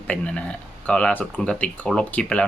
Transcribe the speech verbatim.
เป็นนะฮะก็ล่าสุดคุณกติกเขาลบคลิปไปแล้ว